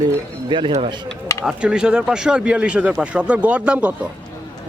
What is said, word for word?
বিয়াল্লিশ হাজার পাঁচশো, আটচল্লিশ হাজার পাঁচশো আর বিয়াল্লিশ হাজার পাঁচশো। আপনার গড় দাম কত?